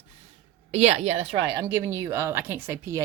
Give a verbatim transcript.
Yeah, yeah, that's right. I'm giving you, uh, I can't say P A